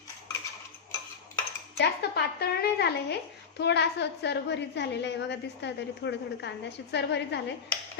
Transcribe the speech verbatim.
जास्त पातळ नाही झालं हे, थोडं असं चरभरीत झालेलं आहे बघा, दिसतं तरी थोडं थोडं कांदे असे चरभरीत झाले.